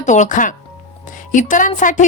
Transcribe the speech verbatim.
ओळखा. इतरांसाठी